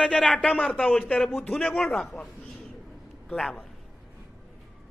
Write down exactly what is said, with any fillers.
જયારે આટા મારતા હોય ત્યારે બુથુને કોણ રાખવાનું? ક્લેવર.